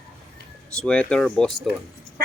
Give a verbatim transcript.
Sweater Boston.